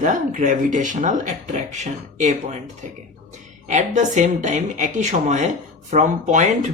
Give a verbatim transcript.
The gravitational attraction A point থেকে। At the same time একই সময়ে ফ্রম পয়েন্ট